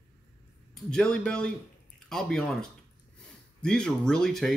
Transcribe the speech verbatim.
Jelly Belly, I'll be honest, these are really tasty.